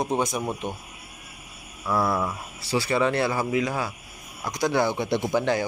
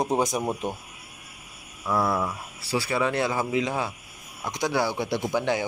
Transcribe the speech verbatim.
apa pasal motor. Ah, so sekarang ni alhamdulillah. Aku tak adalah aku kata aku pandai.